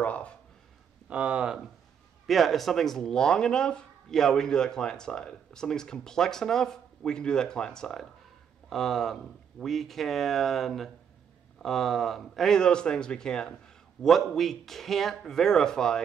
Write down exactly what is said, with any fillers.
off. Um, yeah, if something's long enough, yeah, we can do that client side. If something's complex enough, we can do that client side. Um, we can, um, any of those things we can. What we can't verify